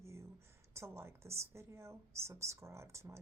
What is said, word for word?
you to like this video, subscribe to my